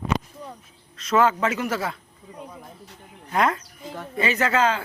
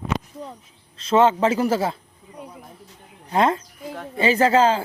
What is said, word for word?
সোহাগ বাড়ি কোন জায়গা? হ্যাঁ এই জায়গা